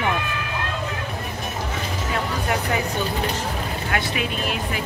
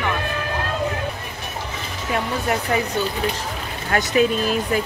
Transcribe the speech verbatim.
Ó, temos essas outras rasteirinhas aqui.